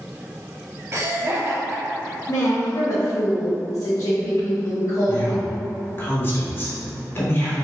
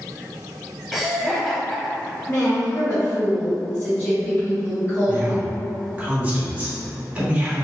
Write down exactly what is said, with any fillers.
Man, you're the fool, said Chick-pea, Blue coldly. Now, Constance, let me have